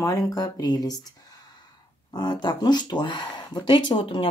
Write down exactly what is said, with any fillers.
Маленькая прелесть. А, так, ну что, вот эти вот у меня